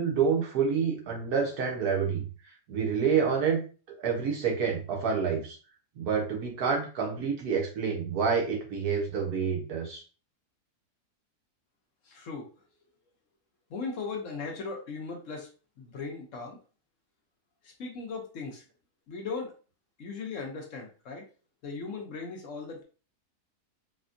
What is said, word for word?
don't fully understand gravity. We rely on it every second of our lives, but we can't completely explain why it behaves the way it does. True. Moving forward, the natural humor plus brain talk. Speaking of things we don't usually understand, right? The human brain is all that